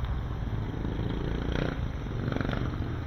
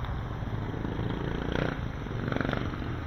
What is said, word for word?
(no speech)